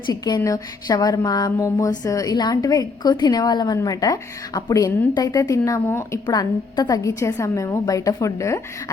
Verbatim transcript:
Chicken, shawarma, momos ఇలాంటివే ఎక్కువ తినేవాళ్ళం అనమాట. అప్పుడు ఎంతైతే తిన్నామో ఇప్పుడు అంత తగ్గించేసాం మేము బయట ఫుడ్.